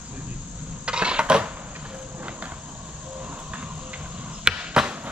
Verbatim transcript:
(no speech)